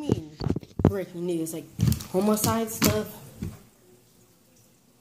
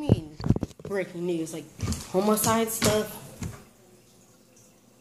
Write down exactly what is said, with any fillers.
I mean, breaking news, like homicide stuff.